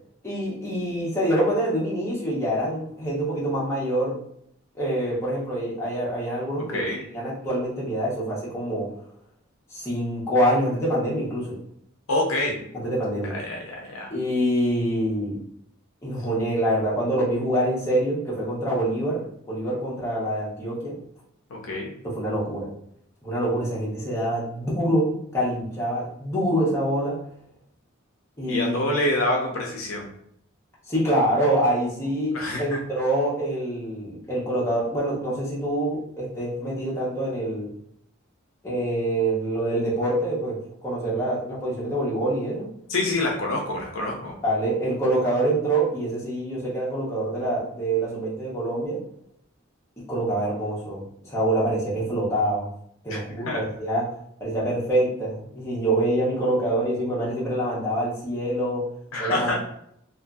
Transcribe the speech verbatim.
Y, y se dieron cuenta desde un inicio y ya eran gente un poquito más mayor. Eh, por ejemplo, hay, hay, hay algunos Ok. que tenían actualmente mi edad, eso fue hace como cinco años, antes de pandemia incluso, Ok. antes de Ya, pandemia. ya, ya, ya. Y, y no, oye, la verdad, cuando lo vi jugar en serio, que fue contra Bolívar, Bolívar contra la de Antioquia, Ok. esto fue una locura. Una locura, esa gente se daba duro, calinchaba duro esa bola. Y a todo Y le daba con precisión. sí, claro, ahí sí entró el, el colocador. Bueno, no sé si tú estés metido tanto en el, en lo del deporte, pues conocer la- las posiciones de voleibol y eso. Sí, sí, las conozco, las conozco. Vale, el colocador entró y ese sí, yo sé que era el colocador de la, de la sub veinte de Colombia y colocaba hermoso. Esa bola parecía que flotaba, te lo juro, parecía, parecía perfecta. Y yo veía mi colocador y ese hijo de madre siempre la mandaba al cielo, no la mandaba.